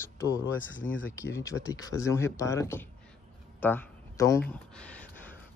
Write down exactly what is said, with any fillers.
estourou essas linhas aqui, a gente vai ter que fazer um reparo aqui, tá? Então,